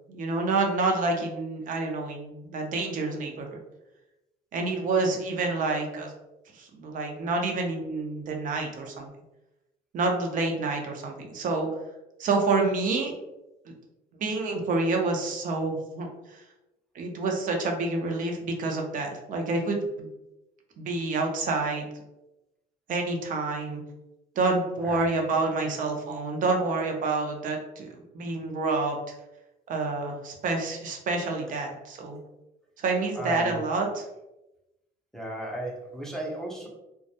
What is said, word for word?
You know, not not like in, I don't know, in a dangerous neighborhood. And it was even like a, like not even in the night or something, not the late night or something. So so for me, being in Korea was so it was such a big relief because of that. Like I could be outside anytime. Don't worry about my cell phone. Don't worry about that uh, being robbed. Uh, spe- especially that. So so I miss that a I lot. yeah, I wish I also